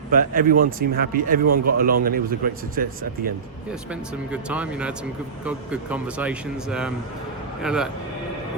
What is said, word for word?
but everyone seemed happy, everyone got along, and it was a great success at the end. Yeah, spent some good time, you know, had some good, good, good conversations. Um, you know, look,